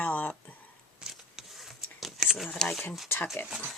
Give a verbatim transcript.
up so that I can tuck it.